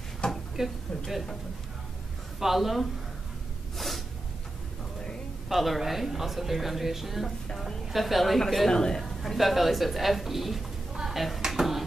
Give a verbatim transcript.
Good. Good. Follow. Followere, also third conjugation. Fefeli. Fefeli, good. Fefeli, so it's F E. F E.